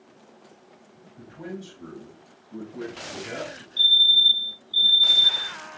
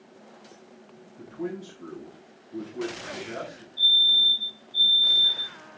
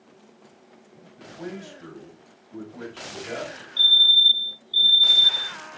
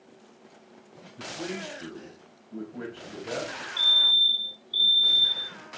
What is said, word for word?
The plane screw with which the